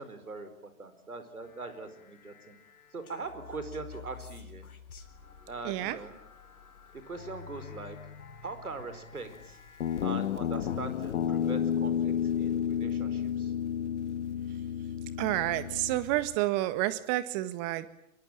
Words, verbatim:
is very important. That's just, that's just a major thing. So I have a question to ask you here. Uh, you Yeah. know, the question goes like, how can respect and understanding prevent conflict in relationships? All right. So first of all, respect is like